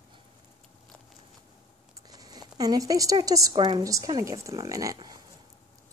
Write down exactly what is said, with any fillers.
And if they start to squirm, just kind of give them a minute.